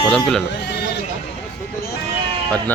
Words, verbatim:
పొదం పిల్లలు పద్నా